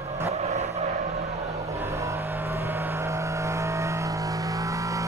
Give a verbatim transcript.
(no speech)